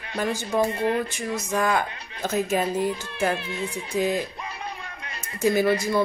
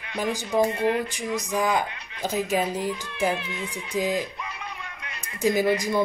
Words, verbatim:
Manu Dibango, tu nous as régalé toute ta vie. C'était tes mélodies m'ont